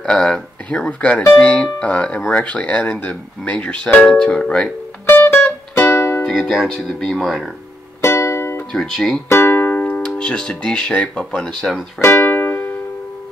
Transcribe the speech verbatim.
Uh, here we've got a D, uh, and we're actually adding the major seven to it, right? To get down to the B minor. To a G. It's just a D shape up on the seventh fret.